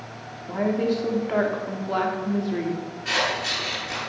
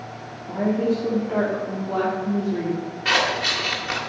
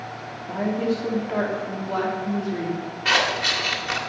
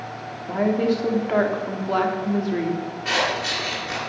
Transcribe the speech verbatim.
Why are they so dark from black misery?